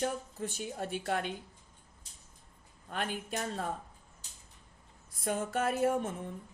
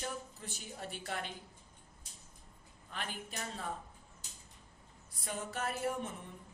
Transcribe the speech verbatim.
वरिष्ठ कृषी अधिकारी आणि त्यांना सहकार्य म्हणून